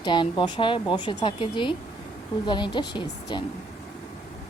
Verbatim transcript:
Stand বসার বসে থাকে যেই ফুলদানিটা সেই স্ট্যান্ড।